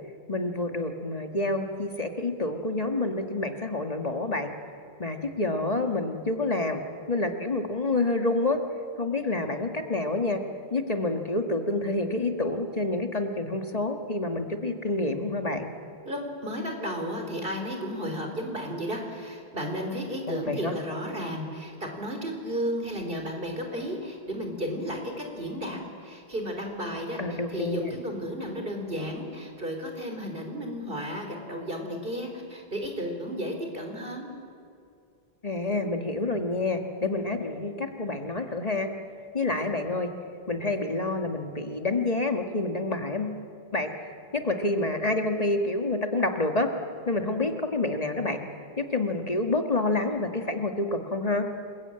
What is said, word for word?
Mình vừa được, ờ, giao chia sẻ cái ý tưởng của nhóm mình lên trên mạng xã hội nội bộ á bạn, mà trước giờ á mình chưa có làm nên là, kiểu, mình cũng hơi hơi run á. Không biết là bạn có cách nào á nha, giúp cho mình, kiểu, tự tin thể hiện cái ý tưởng trên những cái kênh truyền thông số khi mà mình chưa có ít kinh nghiệm hông hả bạn? Lúc mới bắt đầu á, thì ai nấy cũng hồi hộp giống bạn vậy đó. Bạn nên viết ý Ồ, tưởng vậy thiệt hả? là rõ ràng, tập nói trước gương hay là nhờ bạn bè góp ý để mình chỉnh lại cái cách diễn đạt. Khi mà đăng bài đó À, được thì dùng nè. cái ngôn ngữ nào nó đơn giản, rồi có thêm hình ảnh minh họa, gạch đầu dòng này kia để ý tưởng dễ tiếp cận hơn. À, mình hiểu rồi nha, để mình áp dụng cái cách của bạn nói thử ha. Với lại á bạn ơi, mình hay bị lo là mình bị đánh giá mỗi khi mình đăng bài á bạn, nhất là khi mà ai trong công ty, kiểu, người ta cũng đọc được á, nên mình hông biết có cái mẹo nào đó bạn, giúp cho mình, kiểu, bớt lo lắng về cái phản hồi tiêu cực không ha?